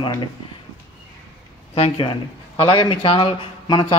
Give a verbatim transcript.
అండి. Thank you అండి. అలాగే మీ ఛానల్ మన